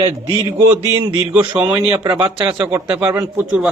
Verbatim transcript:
দীর্ঘদিন দীর্ঘ সময় নিয়ে আপনারা বাচ্চা কাচ্চা করতে পারবেন, প্রচুর